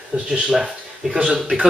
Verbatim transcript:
has just left because of because